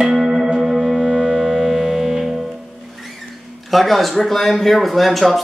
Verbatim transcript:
Hi guys, Rick Lamb here with Lamb Chops.